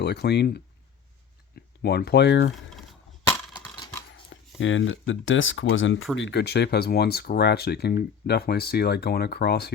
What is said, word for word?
really clean. One player. And the disc was in pretty good shape, has one scratch that you can definitely see like going across here.